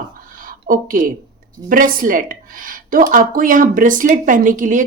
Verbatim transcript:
Okay, bracelet. तो आपको यहाँ ब्रेसलेट पहनने के लिए